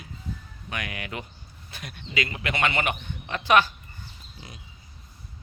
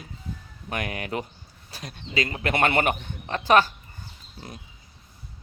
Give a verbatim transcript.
ไม่ดูดึงมันเป็นของมันหมดหรอวัดซะ